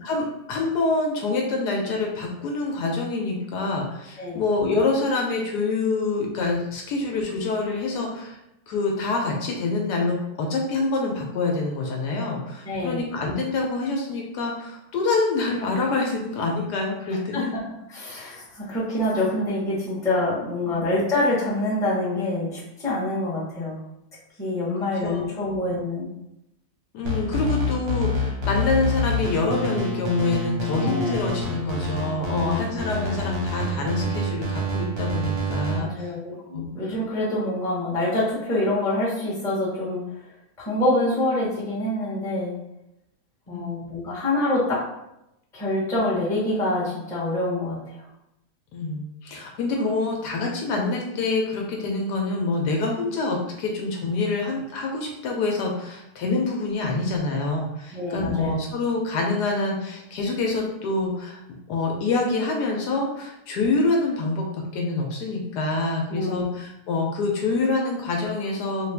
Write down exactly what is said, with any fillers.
한 한 번 정했던 날짜를 바꾸는 과정이니까 네. 뭐 여러 사람의 조율 그러니까 스케줄을 조절을 해서 그 다 같이 되는 날로 어차피 한 번은 바꿔야 되는 거잖아요. 네. 그러니까 안 된다고 하셨으니까 또 다른 날을 알아봐야 되는 거 아닐까요? 그럴 때는? 아 그렇긴 하죠. 근데 이게 진짜 뭔가 날짜를 잡는다는 게 쉽지 않은 것 같아요. 특히 연말 그쵸. 연초에는. 음 그리고 또 만나는 사람이 여러 명일 경우에는 더 어. 힘들어지는 거죠. 어 한 네. 사람, 한 사람 다 다른 스케줄을 갖고 있다 보니까. 맞아요. 어 요즘 그래도 뭔가 뭐 날짜 투표 이런 걸 할 수 있어서 좀 방법은 수월해지긴 했는데 어 음. 뭔가 하나로 딱 결정을 내리기가 진짜 어려운 것 같아요. 음. 근데 뭐 다 같이 만날 때 그렇게 되는 거는 뭐 내가 혼자 어떻게 좀 정리를 한 하고 싶다고 해서 되는 부분이 아니잖아요. 네 그러니까 뭐 맞아요. 서로 가능한 한 계속해서 또 어 이야기하면서 조율하는 방법밖에는 없으니까. 그래서 음. 어 그 조율하는 과정에서